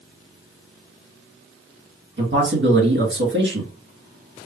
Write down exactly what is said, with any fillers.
The possibility of salvation.